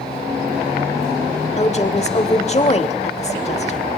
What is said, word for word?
Ojo was overjoyed at the suggestion.